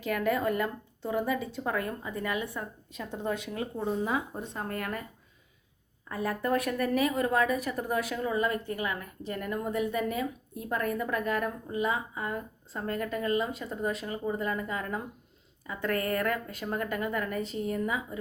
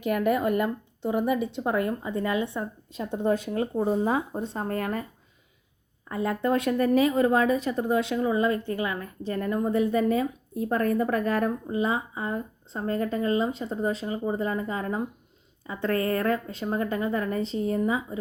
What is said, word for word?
ക്കാണ്ട് എല്ലാം തുറന്നടിച്ച് പറയും. അതിനാൽ ശത്രുദോഷങ്ങൾ കൂടുന്ന ഒരു സമയമാണ്. അല്ലാത്ത പക്ഷം തന്നെ ഒരുപാട് ശത്രുദോഷങ്ങളുള്ള വ്യക്തികളാണ്. ജനനം മുതൽ തന്നെ ഈ പറയുന്ന പ്രകാരം ഉള്ള ആ സമയഘട്ടങ്ങളിലും ശത്രുദോഷങ്ങൾ കൂടുതലാണ്. കാരണം അത്രയേറെ വിഷമഘട്ടങ്ങൾ തരണം ചെയ്യുന്ന ഒരു